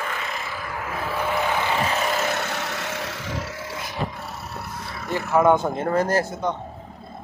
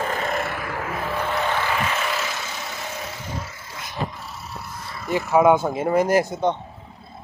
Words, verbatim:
ये खाड़ा संगे मैंने ऐसे था